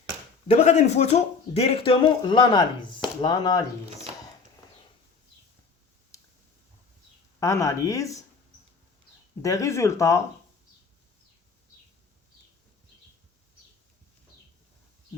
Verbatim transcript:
دابا غادي نفوتو ديريكتومون لاناليز لاناليز analyse des résultats